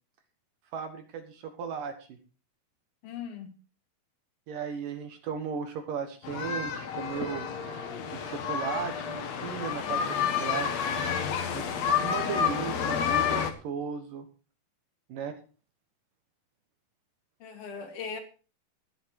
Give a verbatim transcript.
fábrica de chocolate. Hum. E aí a gente tomou chocolate quente, comeu chocolate, piscina na fábrica de chocolate. Uma delícia, muito gostoso, né? Aham, é.